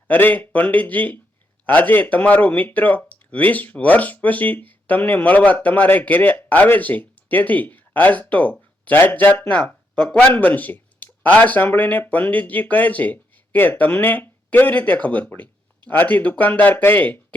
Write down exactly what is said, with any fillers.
અરે પંડિતજી, આજે તમારો મિત્ર વીસ વર્ષ પછી તમને મળવા તમારે ઘરે આવે છે, તેથી આજ તો જાત જાતના પકવાન બનશે. આ સાંભળીને પંડિતજી કહે છે કે તમને કેવી રીતે ખબર પડી? આથી દુકાનદાર કહે